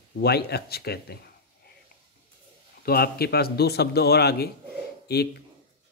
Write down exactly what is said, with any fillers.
Y अक्ष कहते हैं। तो आपके पास दो शब्द और आगे, एक